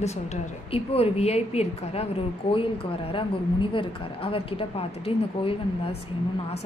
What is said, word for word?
சொல்கிறாரு. இப்போ ஒரு விஐபி இருக்கார், அவர் ஒரு கோயிலுக்கு வராரு. அங்கே ஒரு முனிவர் இருக்கார். அவர்கிட்ட பார்த்துட்டு இந்த கோயிலுக்கு நான் ஏதாவது செய்யணும்னு ஆசை